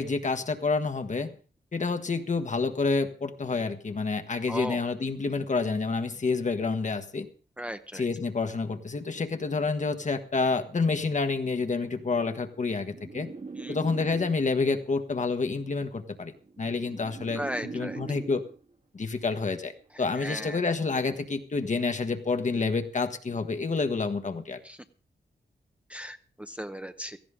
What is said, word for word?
যে কাজটা করানো হবে, এটা হচ্ছে একটু ভালো করে পড়তে হয় আরকি। মানে আগে জেনে ও! হয়তো ইমপ্লিমেন্ট করা যায় না। যেমন আমি সিএস ব্যাকগ্রাউন্ড এ আছি। Right, right. সিএস নিয়ে পড়াশোনা করতেছি। তো সেক্ষেত্রে ধরেন যে হচ্ছে একটা ধরেন মেশিন লার্নিং নিয়ে যদি আমি একটু পড়ালেখা করি আগে থেকে, তো হুম। তখন দেখা যায় যে আমি ল্যাবে গিয়ে কোডটা ভালোভাবে ইমপ্লিমেন্ট করতে পারি। নাইলে কিন্তু আসলে রাইট, ইমপ্লিমেন্ট রাইট। করাটা একটু ডিফিকাল্ট হয়ে যায়। তো আমি চেষ্টা হ্যাঁ। করি আসলে আগে থেকে একটু জেনে আসা যে পরদিন ল্যাবে কাজ কি হবে? এগুলা, এগুলা মোটামুটি আরকি। বুঝতে পেরেছি।